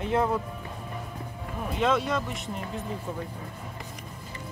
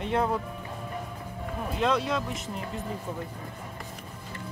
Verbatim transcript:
Я вот, ну, я, я обычный без лука возьму.